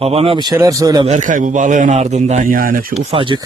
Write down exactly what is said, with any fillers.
Babana bir şeyler söyle Berkay bu balığın ardından yani şu ufacık